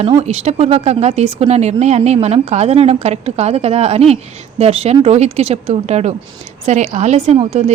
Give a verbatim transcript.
తను ఇష్టపూర్వకంగా తీసుకున్న నిర్ణయాన్ని మనం కాదనడం కరెక్ట్ కాదు కదా అని దర్శన్ రోహిత్కి చెప్తూ ఉంటాడు. సరే ఆలస్యం అవుతుంది